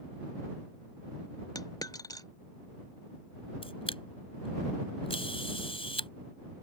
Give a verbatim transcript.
(no speech)